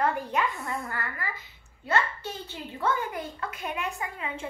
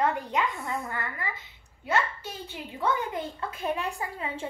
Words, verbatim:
我哋而家同佢玩啦。如果記住，如果你哋屋企咧新養隻